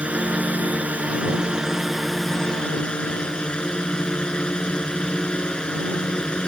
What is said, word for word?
(no speech)